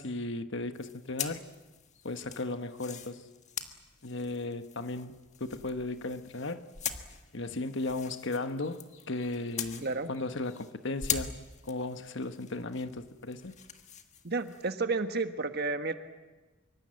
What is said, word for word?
si te dedicas a entrenar, puedes sacar lo mejor. Entonces eh, también tú te puedes dedicar a entrenar. Y la siguiente ya vamos quedando que claro. cuándo va a ser la competencia, cómo vamos a hacer los entrenamientos, ¿te parece? Ya, está bien, sí, porque mira,